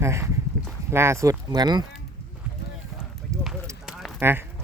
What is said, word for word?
นะล่าสุดเหมือนนะ